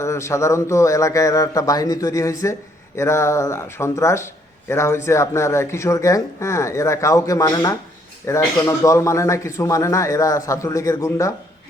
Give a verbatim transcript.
সাধারণত এলাকায় এরা একটা বাহিনী তৈরি হয়েছে, এরা সন্ত্রাস, এরা হয়েছে আপনার কিশোর গ্যাং। হ্যাঁ, এরা কাউকে মানে না, এরা কোনো দল মানে না, কিছু মানে না, এরা ছাত্রলীগের গুন্ডা।